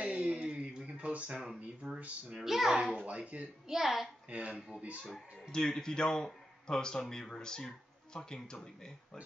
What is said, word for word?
Hey, we can post that on Miiverse and everybody yeah. will like it. Yeah. And we'll be so cool. Dude, if you don't post on Miiverse, you fucking delete me. Like.